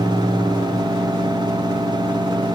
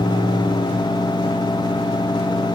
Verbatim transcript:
(no speech)